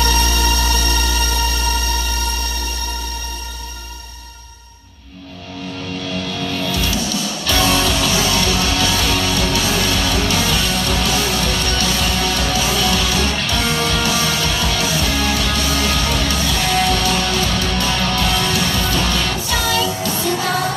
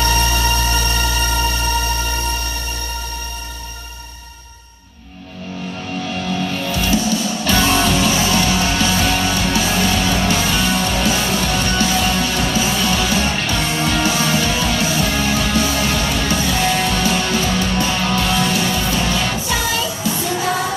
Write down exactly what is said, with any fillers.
(no speech)